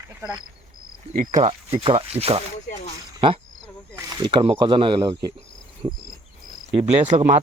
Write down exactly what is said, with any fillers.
ఇక్కడ ఇక్కడ ఇక్కడ ఇక్కడ మొక్కజొన్నలోకి ఈ ప్లేస్లోకి మాత్రం